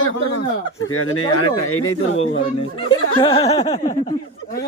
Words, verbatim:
ঠিক আছে, আরেকটা এইটাই তোর বউ হবে।